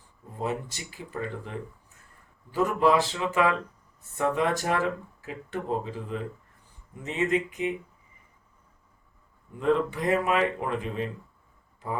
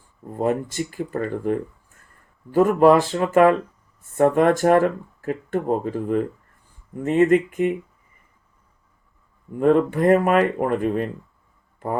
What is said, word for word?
വഞ്ചിക്കപ്പെടരുത്. ദുർഭാഷണത്താൽ സദാചാരം കെട്ടുപോകരുത്. നീതിക്ക് നിർഭയമായി ഉണരുവിൻ.